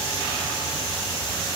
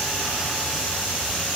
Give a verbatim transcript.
(no speech)